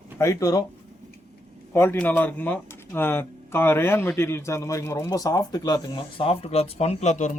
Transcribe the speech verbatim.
Height வரும். Quality நல்லா இருக்குமா. ரேயான் மெட்டீரியல்ஸ் அந்த மாதிரிங்கம்மா. ரொம்ப soft கிளாத்துங்கம்மா. Soft cloth, spun cloth வரும்.